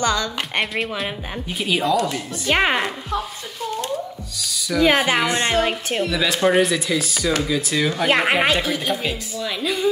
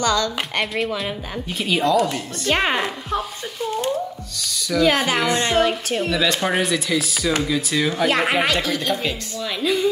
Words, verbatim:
love every one of them. You can eat all of these. Yeah. Popsicle. So yeah, cute. That one I like too. And the best part is they taste so good too. Yeah, I, and I eat even one.